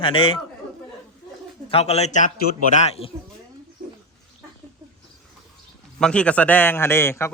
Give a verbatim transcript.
ฮะเด้เขาก็เลยจับจุดบ่ได้บางทีก็แสดงฮะเด้เขา